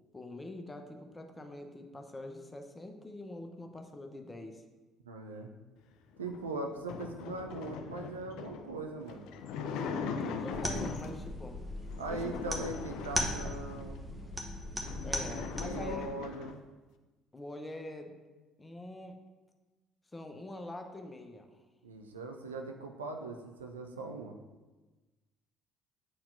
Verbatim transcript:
por mês, dá tipo praticamente parcelas de sessenta e uma última parcela de dez. Ah, é. Tipo, a pessoa pensa que não é bom, mas é alguma coisa, mano. Mas tipo. Aí também tem cartão. É, mas aí o óleo é um. São uma lata e meia. Isso, você já tem culpado, você precisa fazer só uma.